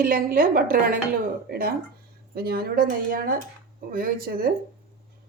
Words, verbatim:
ഇല്ലെങ്കിൽ ബട്ടർ വേണമെങ്കിൽ ഇടാം. അപ്പോൾ ഞാനിവിടെ നെയ്യാണ് ഉപയോഗിച്ചത്.